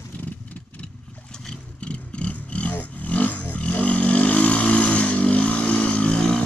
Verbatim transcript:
(no speech)